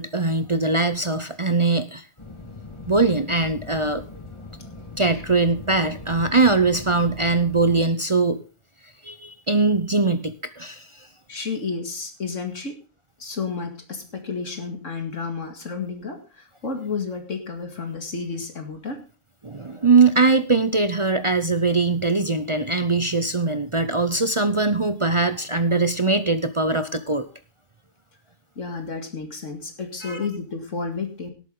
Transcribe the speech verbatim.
uh, into the lives of Anne Boleyn and uh, Catherine Parr. Uh, I always found Anne Boleyn so enigmatic. She is, isn't she? So much speculation and drama surrounding her. What was your takeaway from the series about her? Mm, I painted her as a very intelligent and ambitious woman, but also someone who perhaps underestimated the power of the court. Yeah, that makes sense. It's so easy to fall victim